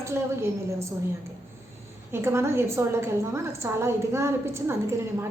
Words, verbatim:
లేవు ఏమీ లేవు సోనియాకి. ఇంకా మనం ఎపిసోడ్లోకి వెళ్దామా. నాకు చాలా ఇదిగా అనిపించింది, అందుకే నేను